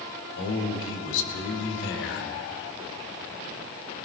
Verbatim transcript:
Oh, he was truly there.